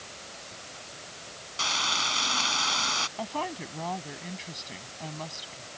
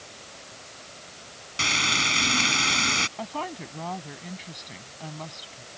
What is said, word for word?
I find it rather interesting, I must confess.